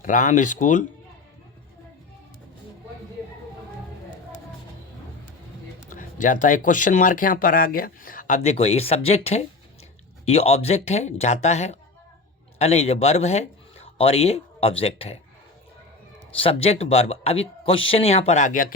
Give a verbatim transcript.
Ram school जाता है, question mark यहाँ पर आ गया। अब देखो ये सब्जेक्ट है, ये ऑब्जेक्ट है, जाता है, नहीं ये वर्ब है और ये ऑब्जेक्ट है, सब्जेक्ट वर्ब। अभी क्वेश्चन यहाँ पर आ गया।